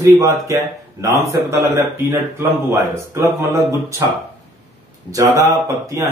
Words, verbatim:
दूसरी बात क्या है, नाम से पता लग रहा है पीनट क्लम्प वायरस। क्लम्प मतलब गुच्छा, ज्यादा पत्तियां